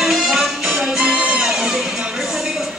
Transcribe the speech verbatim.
(no speech)